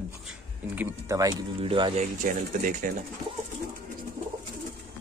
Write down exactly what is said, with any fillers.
इनकी दवाई की भी वीडियो आ जाएगी चैनल पे, देख लेना।